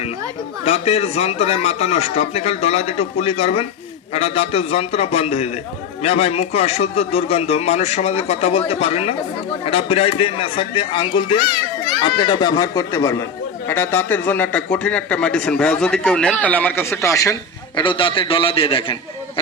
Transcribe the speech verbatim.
দাঁতের যন্ত্রণায় মাথা নষ্ট, আপনি খালি ডলা দিয়ে একটু পুলি করবেন, একটা দাঁতের যন্ত্রণা বন্ধ হয়ে যায়। মিয়া ভাই মুখ অসহ্য দুর্গন্ধ, মানুষ সমাজে কথা বলতে পারেন না, এটা বিরাই দিয়ে মেশাক দিয়ে আঙ্গুল দিয়ে আপনি এটা ব্যবহার করতে পারবেন। এটা দাঁতের জন্য একটা কঠিন একটা মেডিসিন ভাইয়া, যদি কেউ নেন তাহলে আমার কাছে একটু আসেন, একটু দাঁতের ডলা দিয়ে দেখেন।